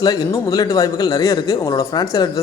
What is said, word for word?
இதில் இன்னும் முதலீட்டு வாய்ப்புகள் நிறைய இருக்குது. உங்களோட ஃபினான்ஷியல் அட்வைஸ்